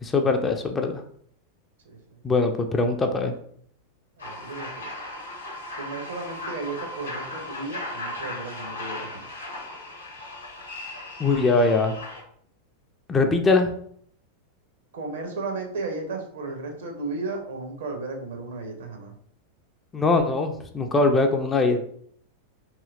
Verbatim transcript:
Eso es verdad, eso es verdad. Bueno, pues pregunta para ver. Comer solamente galleta por el resto de tu vida o no poder ver ningún video de Uy, ya va, ya va. Repítela. ¿Comer solamente galletas por el resto de tu vida o nunca volver a comer una galleta jamás? No, no, pues nunca volver a comer una galleta.